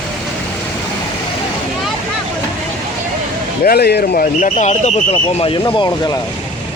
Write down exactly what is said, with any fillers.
மேலே ஏறுமா, இல்லாட்டா அடுத்த பஸ்ஸில் போமா. என்னம்மா உனக்கு